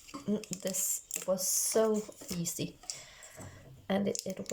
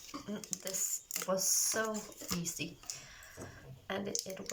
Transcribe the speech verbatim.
This was so easy, and it, it